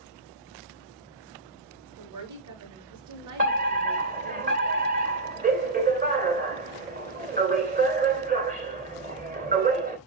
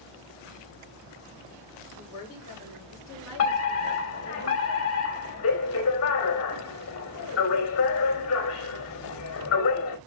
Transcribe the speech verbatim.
Await further instructions. Await